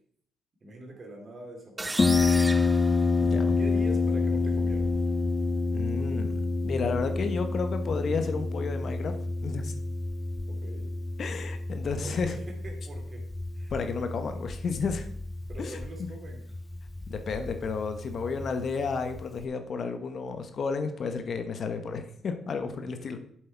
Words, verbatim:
Imagínate que de la nada desaparece. Ya. ¿Qué harías para que no te comieran? Mm, mira, la verdad que yo creo que podría ser un pollo de Minecraft. Entonces, ok. Entonces ¿por qué? Para que no me coman, güey. Pero también los comen. Depende, pero si me voy a una aldea ahí protegida por algunos golems, puede ser que me salve por ahí. Algo por el estilo.